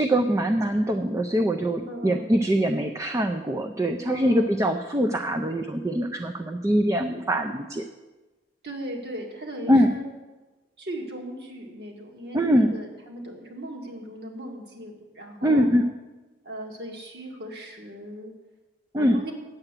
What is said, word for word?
这个蛮难懂的，所以我就也一直也没看过。对，它是一个比较复杂的一种电影，是吧？可能第一遍无法理解。对对，它等于嗯。是剧中剧那种，因为那嗯。个他们等于是梦境中的梦境，然后，嗯嗯。呃，所以虚和实，然后嗯。那